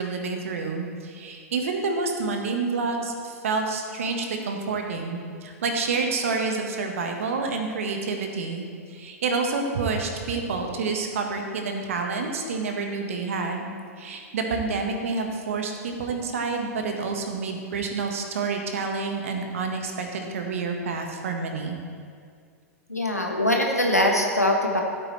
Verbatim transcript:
living through. Even the most mundane vlogs felt strangely comforting, like shared stories of survival and creativity. It also pushed people to discover hidden talents they never knew they had. The pandemic may have forced people inside, but it also made personal storytelling an unexpected career path for many. Yeah, one of the less talked about